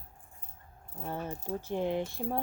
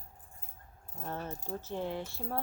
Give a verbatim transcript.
아, 노지에 심어